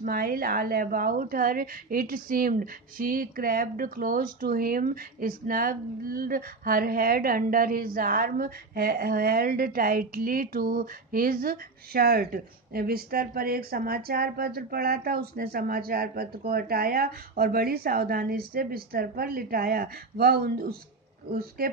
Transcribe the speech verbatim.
smile all about her, it seemed. She crept close to him, snuggled her head under his arm, held tightly to his shirt. बिस्तर पर एक समाचार पत्र पड़ा था। उसने समाचार पत्र को हटाया और बड़ी सावधानी से बिस्तर पर लिटाया। वह उस उसके